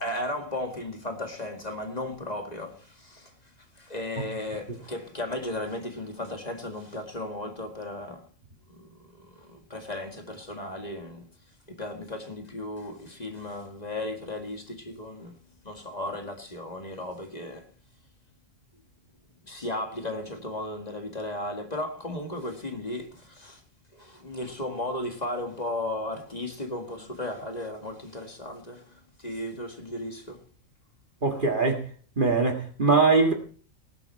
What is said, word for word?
era un po' un film di fantascienza, ma non proprio. E che, che a me generalmente i film di fantascienza non piacciono molto per preferenze personali. Mi, pi- mi piacciono di più i film veri, realistici, con, non so, relazioni, robe che si applicano in un certo modo nella vita reale. Però comunque quel film lì, nel suo modo di fare un po' artistico, un po' surreale, era molto interessante. Ti, te lo suggerisco. Ok, bene. Ma in-